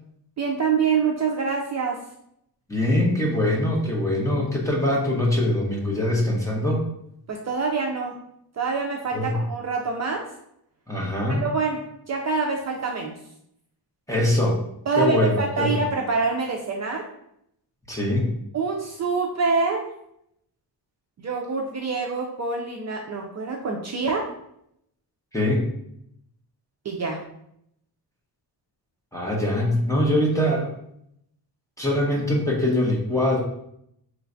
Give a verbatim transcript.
Bien, también, muchas gracias. Bien, qué bueno, qué bueno. ¿Qué tal va tu noche de domingo? ¿Ya descansando? Pues todavía no, todavía me falta Oh, como un rato más, ajá, pero bueno, ya cada vez falta menos. eso, qué Todavía me bueno, qué falta ir a bueno. prepararme de cenar Sí, un súper yogur griego con lina, no, ¿era con chía? sí. Y ya. Ah, ya. No, yo ahorita solamente un pequeño licuado.